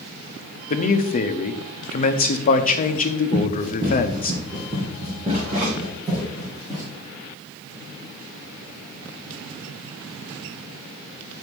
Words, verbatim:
The new theory commences by changing the order of events.